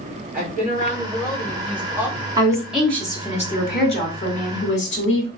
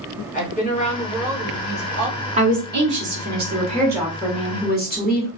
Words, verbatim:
I've been around the world and used all. I was anxious to finish the repair job for a man who was to leave